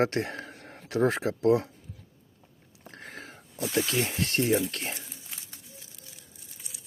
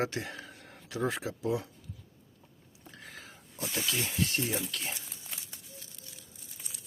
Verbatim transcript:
Трошки по отакі сіянки.